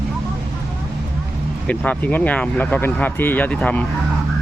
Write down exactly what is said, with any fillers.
เป็นภาพที่งดงามแล้วก็เป็นภาพที่ยุติธรรม